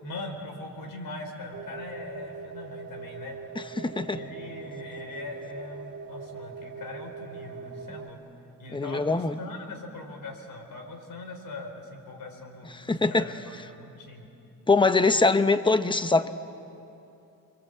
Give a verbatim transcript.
Mano, provocou demais, cara. O cara é filho da mãe também, né? Ele é. Nossa, mano, aquele cara é outro nível, você é louco. E ele, ele tava joga gostando muito. dessa provocação, tava gostando dessa, dessa empolgação do time. Pô, mas ele se alimentou disso, sabe?